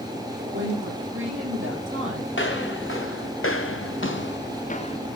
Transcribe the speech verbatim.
Waiting for three and no time.